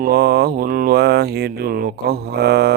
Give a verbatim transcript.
Allahul wahidul qahhar.